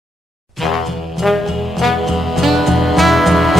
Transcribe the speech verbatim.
(no speech)